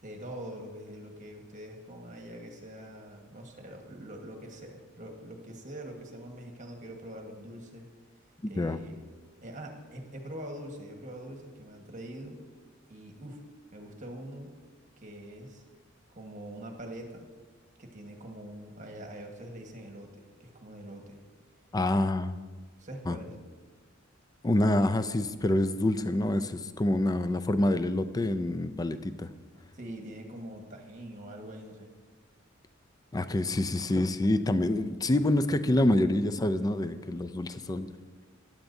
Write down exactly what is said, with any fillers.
de todo lo que, lo que ustedes coman allá, que sea, no sé, lo, lo que sea, lo, lo que sea, lo que sea más mexicano, quiero probar los dulces. Ya. Eh, eh, ah, he, he probado dulces, he probado dulces que me han traído y uff, me gusta uno que es como una paleta que tiene como, un- allá, allá ustedes le dicen elote, que es como un elote. Ah, ¿Sabes cuál ah, es? una, ajá, sí, sí, pero es dulce, ¿no? Es, es como una, la forma del elote en paletita. Sí, tiene como tajín o algo ahí, no sé. Ah, que sí, sí, sí, sí, también. Sí, bueno, es que aquí la mayoría ya sabes, ¿no? De que los dulces son.